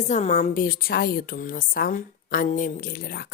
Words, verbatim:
Ne zaman bir çay yudumlasam annem gelir aklıma.